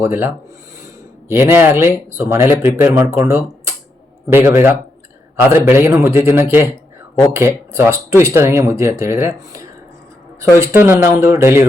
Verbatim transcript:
ಹೋಗೋದಿಲ್ಲ. ಏನೇ ಆಗಲಿ ಸೊ ಮನೇಲೇ ಪ್ರಿಪೇರ್ ಮಾಡಿಕೊಂಡು ಬೇಗ ಬೇಗ, ಆದರೆ ಬೆಳಗಿನ ಮುದ್ದೆ ತಿನ್ನೋಕ್ಕೆ ಓಕೆ. ಸೊ ಅಷ್ಟು ಇಷ್ಟ ನನಗೆ ಮುದ್ದೆ ಅಂತ ಹೇಳಿದರೆ. ಸೊ ಇಷ್ಟು ನನ್ನ ಒಂದು ಡೈಲಿ